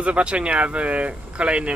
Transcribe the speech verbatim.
Do zobaczenia w kolejnym